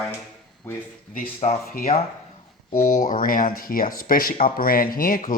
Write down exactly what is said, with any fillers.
with this stuff here or around here, especially up around here, because